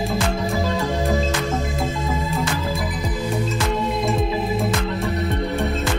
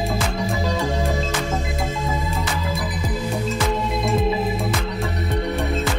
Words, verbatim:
(no speech)